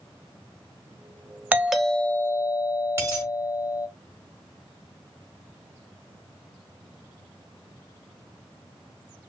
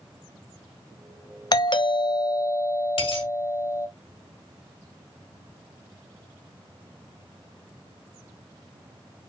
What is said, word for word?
(no speech)